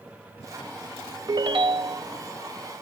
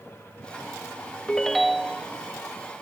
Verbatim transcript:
(no speech)